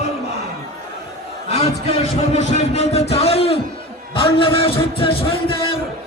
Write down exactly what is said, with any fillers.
আজকে সর্বশেষ বলতে চাই, বাংলাদেশ হচ্ছে শহীদের